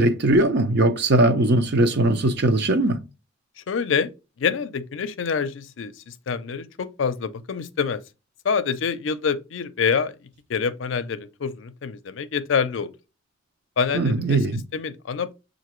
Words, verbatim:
ettiriyor mu yoksa uzun süre sorunsuz çalışır mı? Şöyle, genelde güneş enerjisi sistemleri çok fazla bakım istemez. Sadece yılda bir veya iki kere panellerin tozunu temizlemek yeterli olur. Hımm, Panellerin ve iyi. sistemin ana